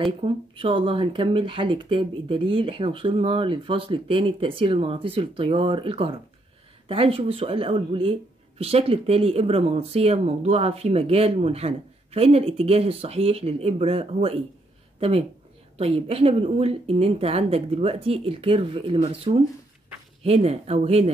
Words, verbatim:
عليكم. ان شاء الله هنكمل حل كتاب الدليل. احنا وصلنا للفصل الثاني، التأثير المغناطيسي للتيار الكهربي. تعالوا نشوف السؤال الاول بيقول ايه. في الشكل التالي ابره مغناطيسيه موضوعه في مجال منحنى، فان الاتجاه الصحيح للابره هو ايه؟ تمام. طيب احنا بنقول ان انت عندك دلوقتي الكيرف اللي مرسوم هنا او هنا